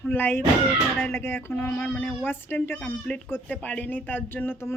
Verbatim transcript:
live করার লাগে এখনও আমার মানে ওয়াচ টাইমটা কমপ্লিট করতে পারিনি, তার জন্য তোমরা